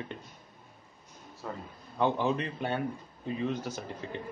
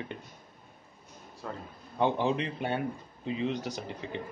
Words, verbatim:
Sorry. How how do you plan to use the certificate?